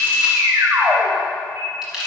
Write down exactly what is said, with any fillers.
(no speech)